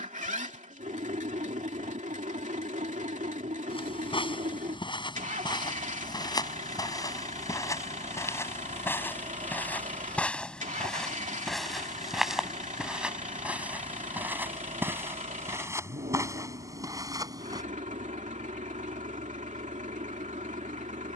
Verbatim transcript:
(no speech)